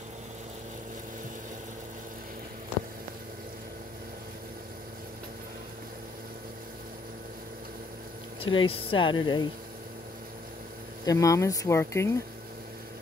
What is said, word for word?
Today's Saturday. Their mom is working.